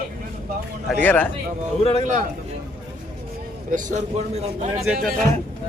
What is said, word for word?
అడిగారా? ఎవరు అడగలా?